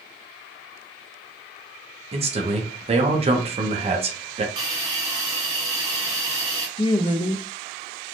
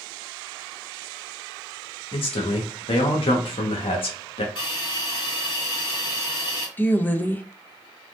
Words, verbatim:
Instantly, they all jumped from the hats. Dear Lily,